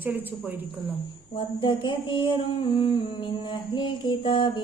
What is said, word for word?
ചലിച്ചു പോയിരിക്കുന്നു.